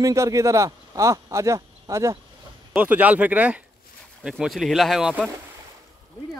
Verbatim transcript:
Swimming करके इधर आ आ आजा आजा। दोस्तों जाल फेंक रहे हैं, एक मछली हिला है वहाँ पर।